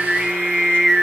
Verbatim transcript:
(no speech)